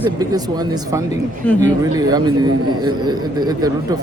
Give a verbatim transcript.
The biggest one is funding. Mm-hmm. You really, I mean, at the, at the root of